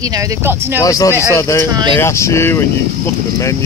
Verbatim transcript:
You know, they've got to know well, us a bit over the time. They ask you and you look at the menu.